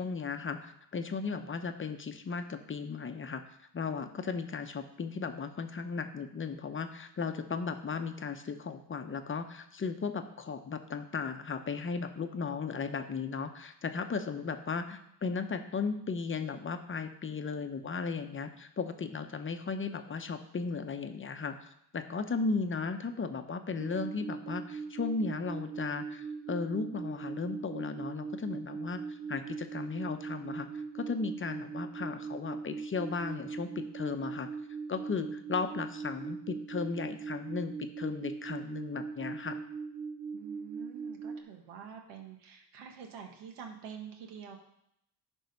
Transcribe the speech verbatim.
วงเนี้ยค่ะ เป็นช่วงที่แบบว่าจะเป็นคริสต์มาสกับปีใหม่อะค่ะ เราอะก็จะมีการช็อปปิงที่แบบว่าค่อนข้างหนักนิดหนึ่ง เพราะว่าเราจะต้องแบบว่ามีการซื้อของขวัญ แล้วก็ซื้อพวกแบบของแบบต่าง ๆ อะค่ะ ไปให้แบบลูกน้อง หรืออะไรแบบนี้เนาะ แต่ถ้าเผื่อสมมุติแบบว่าเป็นตั้งแต่ต้นปียันแบบว่าปลายปีเลย หรือว่าอะไรอย่างเงี้ย ปกติเราจะไม่ค่อยได้แบบว่าช็อปปิง หรืออะไรอย่างเงี้ยค่ะ แต่ก็จะมีนะ ถ้าเผื่อแบบว่าเป็นเรื่องที่แบบว่าช่วงเนี้ยเราจะ เอ่อ ลูกเราอะค่ะเริ่มโตแล้วเนาะ เราก็จะเหมือนแบบว่าหากิจกรรมให้เขาทำอะค่ะ ก็จะมีการแบบว่าพาเขาอะไปเที่ยวบ้าง อย่างช่วงปิดเทอมอะค่ะ ก็คือรอบละครั้ง ปิดเทอมใหญ่ครั้งหนึ่ง ปิดเทอมเล็กครั้งหนึ่ง แบบเนี้ยค่ะ อืม ก็ถือว่าเป็นค่าใช้จ่ายที่จำเป็นทีเดียว